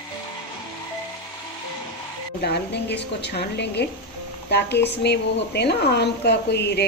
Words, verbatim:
डाल देंगे, इसको छान लेंगे ताकि इसमें वो होते हैं ना आम का कोई